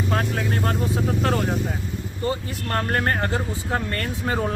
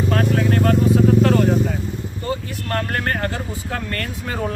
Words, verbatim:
पाँच लगने के बाद वो सतहत्तर हो जाता है। तो इस मामले में अगर उसका मेंस में रोल